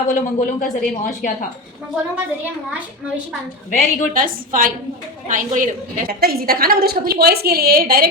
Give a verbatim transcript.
बोलो मंगोलों का जरिए माश क्या था? मंगोलों का जरिए माश मवेशी पालन था। वेरी गुड, दस फाइव। हाँ, इनको ये इतना इजी था। खाना बदोश कपूरी बॉयज के लिए डायरेक्ट